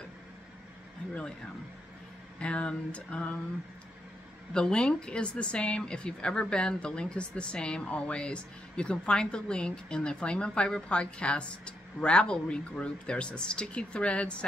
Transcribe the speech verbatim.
I really am. And um, the link is the same. If you've ever been, the link is the same always. You can find the link in the Flame and Fiber Podcast Ravelry group. There's a sticky thread